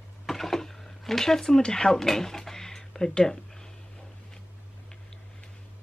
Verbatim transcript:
I wish I had someone to help me, but I don't.